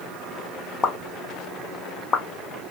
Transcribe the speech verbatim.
(no speech)